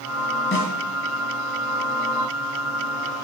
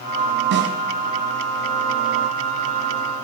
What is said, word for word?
(no speech)